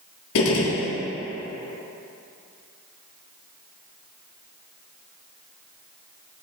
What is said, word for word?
(no speech)